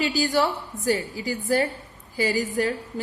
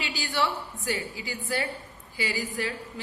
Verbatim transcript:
It is of Z. It is Z. Here is Z.